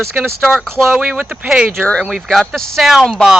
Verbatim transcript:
Just going to start Chloe with the pager, and we've got the sound box.